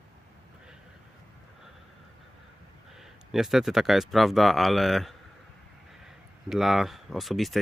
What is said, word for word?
Niestety taka jest prawda, ale dla osobistej